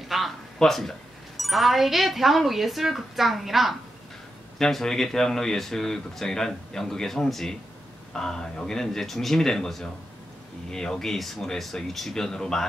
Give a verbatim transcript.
고맙습니다. 나에게 대학로 예술극장이란? 그냥 저에게 대학로 예술극장이란 연극의 성지. 아, 여기는 이제 중심이 되는 거죠. 이게 여기에 있음으로 해서 이 주변으로 많은